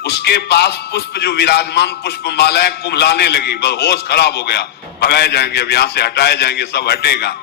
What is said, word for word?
उसके पास पुष्प जो विराजमान पुष्प मालाएं कुम्हलाने लगी, बस होश खराब हो गया, भगाए जाएंगे, अब यहाँ से हटाए जाएंगे, सब हटेगा।